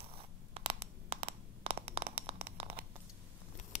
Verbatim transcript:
(no speech)